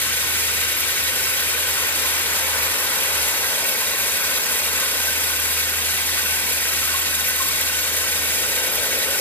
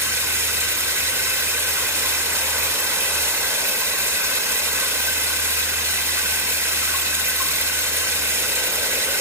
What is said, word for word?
(no speech)